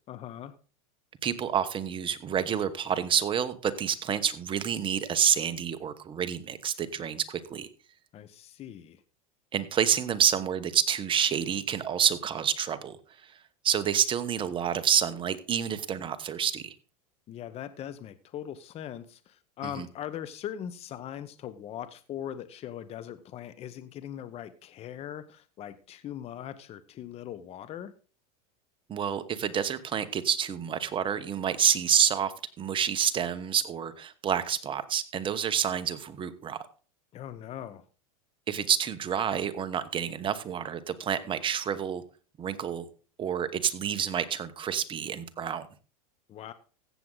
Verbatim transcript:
Uh-huh. People often use regular potting soil, but these plants really need a sandy or gritty mix that drains quickly. I see. And placing them somewhere that's too shady can also cause trouble. So they still need a lot of sunlight, even if they're not thirsty. Yeah, that does make total sense. Um, Mhm. are there certain signs to watch for that show a desert plant isn't getting the right care, like too much or too little water? Well, if a desert plant gets too much water, you might see soft, mushy stems or black spots, and those are signs of root rot. Oh no. If it's too dry or not getting enough water, the plant might shrivel, wrinkle, or its leaves might turn crispy and brown. Wow.